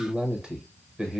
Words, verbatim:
humanity, the